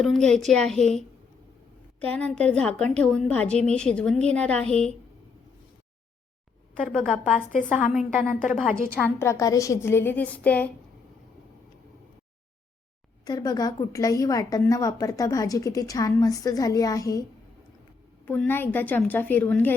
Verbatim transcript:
करून घ्यायची आहे। त्यानंतर झाकण ठेवून भाजी मी शिजवून घेणार आहे। तर बघा पाच ते सहा मिनिटांनंतर भाजी छान प्रकारे शिजलेली दिसते। तर बघा कुठलंही वाटण न वापरता भाजी किती छान मस्त झाली आहे। पुन्हा एकदा चमचा फिरवून घ्या।